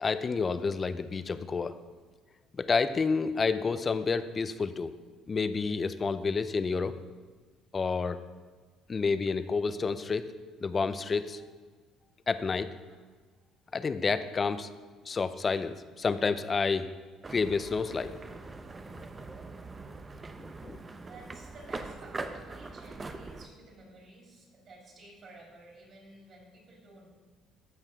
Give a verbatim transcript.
I think you always like the beach of Goa. But I think I'd go somewhere peaceful too. Maybe a small village in Europe, or maybe in a cobblestone street, the warm streets at night. I think that calms soft silence. Sometimes I crave a snow slide. That's the best part. The beach leaves you with memories that stay forever, even when people don't.